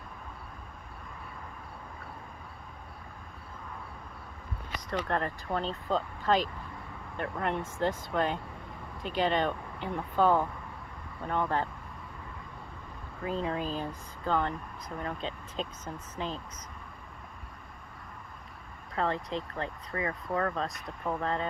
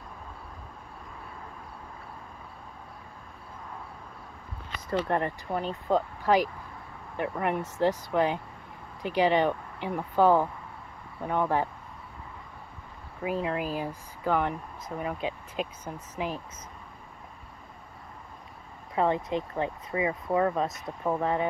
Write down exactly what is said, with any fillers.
Still got a twenty foot pipe that runs this way to get out in the fall when all that greenery is gone, so we don't get ticks and snakes. Probably take like three or four of us to pull that out.